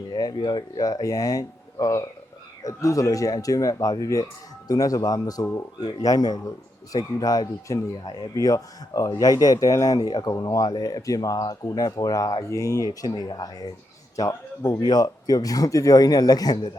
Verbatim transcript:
ပြီးတော့အရန်သူ့ဆိုလို့ရှိရင်အချင်းမဲ့ဘာဖြစ်ဖြစ်သူနဲ့ဆိုဘာမဆိုရိုက်မယ်လို့စိတ်ကူးထားတဲ့သူဖြစ်နေရတယ်ပြီးတော့ရိုက်တဲ့တဲလန်းတွေအကုန်လုံးကလည်းအပြင်မှာကိုနဲ့ပေါ်တာအရင်းကြီးဖြစ်နေရတယ်ကြောင့်ပို့ပြီးတော့ပျော်ပျော်ပျော်ပျော်ရင်းနဲ့လက်ခံပြတာ